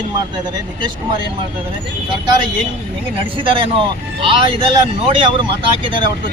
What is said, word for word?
ಏನು ಮಾಡ್ತಾ ಇದ್ದಾರೆ, ನಿತೀಶ್ ಕುಮಾರ್ ಏನು ಮಾಡ್ತಾ ಇದ್ದಾರೆ, ಸರ್ಕಾರ ಹೆಂಗ್ ಹೆಂಗೆ ನಡೆಸಿದ್ದಾರೆ ಅನ್ನೋ ಆ ಇದೆಲ್ಲ ನೋಡಿ ಅವರು ಮತ ಹಾಕಿದ್ದಾರೆ. ಹೊರತು